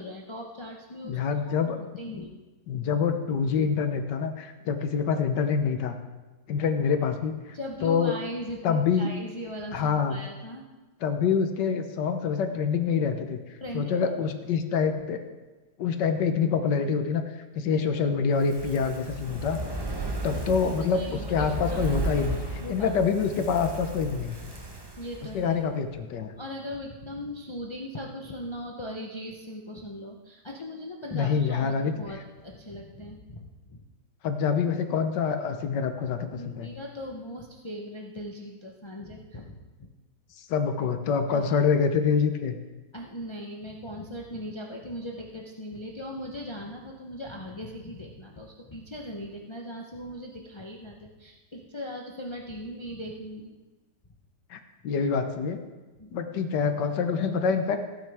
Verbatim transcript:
Top charts में यार जब जब वो टू जी इंटरनेट था ना, जब किसी के पास इंटरनेट नहीं था, इंटरनेट मेरे पास भी, तो तब भी हाँ तब भी उसके सॉन्ग हमेशा ट्रेंडिंग में ही रहते थे। सोचो अगर उस इस टाइप पे उस टाइम पे इतनी पॉपुलैरिटी होती ना, जैसे ये सोशल मीडिया और ये पी आर जैसा सीन होता, तब तो मतलब उसके आसपास कोई होता ही नहीं। इनफैक्ट अभी भी उसके पास आसपास कोई नहीं है। ये तो उसके गाने काफी अच्छे होते हैं। और अगर वो एकदम सूदिंग सा कुछ सुनना हो तो अरिजीत सिंह को सुन लो। अच्छा, मुझे ना नहीं पंजाबी यार, सॉन्ग्स भी अभी बहुत अच्छे लगते हैं। पंजाबी में से कौन सा सिंगर आपको ज्यादा पसंद है? मेरा तो मोस्ट फेवरेट दिलजीत दोसांझ है। सबको तो आप कॉन्सर्ट में गए थे दिलजीत के? अ, नहीं, मैं कॉन्सर्ट में नहीं जा पाई थी, मुझे टिकट्स नहीं मिली थी और मुझे जाना था तो मुझे आगे से ही देखना था, उसको पीछे से नहीं देखना है जहाँ से वो मुझे दिखाई ना दे। इससे ज़्यादा तो फिर मैं टीवी पे ही देख लूंगी। ये भी बात सही है, बट ठीक है, कॉन्सर्ट उसने पता है इनफैक्ट